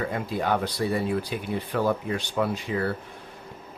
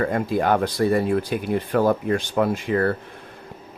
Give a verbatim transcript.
empty, obviously, then you would take and you'd fill up your sponge here